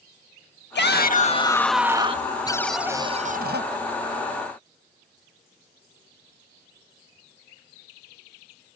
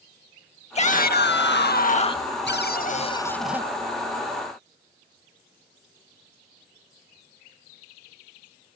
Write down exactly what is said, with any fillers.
(no speech)